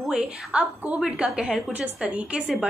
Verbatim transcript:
हुए अब कोविड का कहर कुछ इस तरीके से बढ़